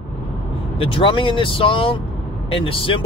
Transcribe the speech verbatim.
The drumming in this song and the cymbal